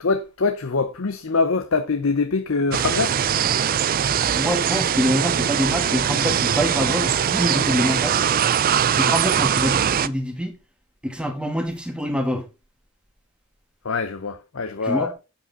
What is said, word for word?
Toi, toi, tu vois plus Imavov taper D D P que Ramzat? Moi, je pense que le Ramzat, c'est pas des matchs, que Ramzat, c'est pas Imavov, qui joue le match. Que Ramzat, c'est un combat difficile pour D D P et que c'est un combat moins difficile pour Imavov. Ouais, je vois. Ouais, je vois. Tu vois?